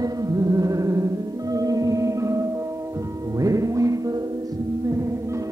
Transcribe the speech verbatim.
remember the day when we first met.